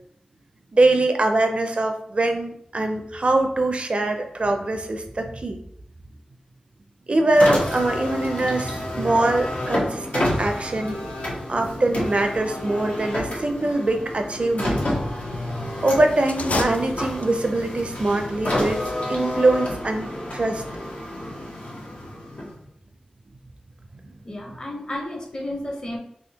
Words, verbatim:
Daily awareness of when and how to share progress is the key. Even, uh, even in a small, consistent action often matters more than a single big achievement. Over time, managing visibility smartly builds influence and trust. Yeah, and, and you experience the same